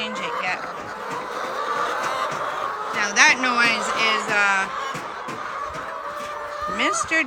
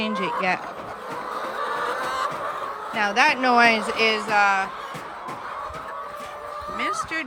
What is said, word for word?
change it yet. Now that noise is uh, Mister